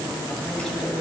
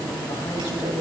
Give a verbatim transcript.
(no speech)